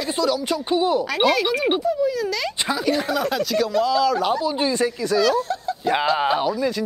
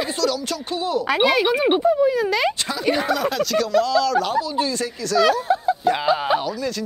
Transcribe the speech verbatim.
이게 소리 엄청 크고. 아니야, 어? 이건 좀 높아 보이는데? 장난하나 지금. 와, 라본주의 새끼세요? 야, 언니 진짜.